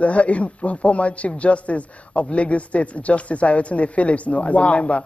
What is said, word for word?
the former Chief Justice of Lagos State, Justice Ayotunde Phillips, you know, as wow. a member.